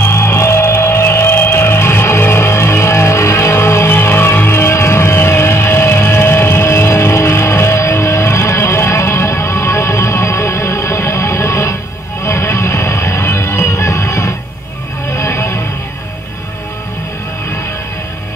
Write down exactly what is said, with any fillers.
(no speech)